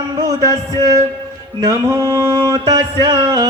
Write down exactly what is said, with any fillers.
बुद्धस्य नमो तस्य